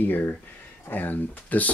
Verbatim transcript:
here, and this